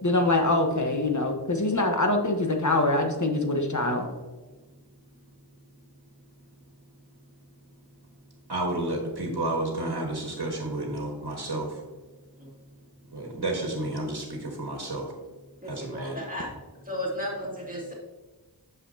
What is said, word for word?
then I'm like, oh, okay, you know, because he's not, I don't think he's a coward. I just think he's with his child. I would have let the people I was going to have this discussion with know myself. But that's just me. I'm just speaking for myself as a man. So it's not considered